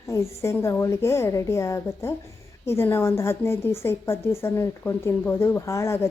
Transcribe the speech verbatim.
ಈ ಶೇಂಗಾ ಹೋಳಿಗೆ ರೆಡಿ ಆಗುತ್ತೆ. ಇದನ್ನು ಒಂದು ಹದಿನೈದು ದಿವಸ ಇಪ್ಪತ್ತು ದಿವಸನೂ ಇಟ್ಕೊಂಡು ತಿನ್ಬೋದು, ಹಾಳಾಗೋದು